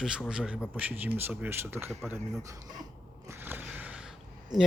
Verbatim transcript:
przyszło, że chyba posiedzimy sobie jeszcze trochę parę minut. Nie